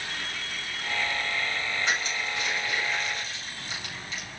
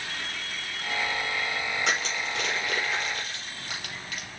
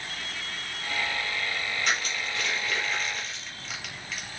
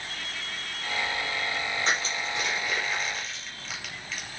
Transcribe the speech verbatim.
(no speech)